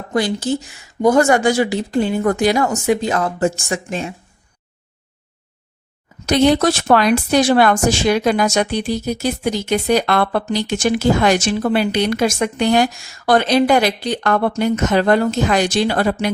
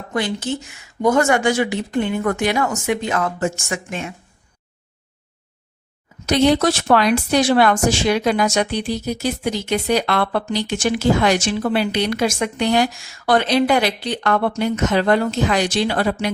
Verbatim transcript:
आपको इनकी बहुत ज़्यादा जो डीप क्लीनिंग होती है ना, उससे भी आप बच सकते हैं। तो ये कुछ पॉइंट्स थे जो मैं आपसे शेयर करना चाहती थी कि किस तरीके से आप अपनी किचन की हाइजीन को मेंटेन कर सकते हैं और इनडायरेक्टली आप अपने घर वालों की हाइजीन और अपने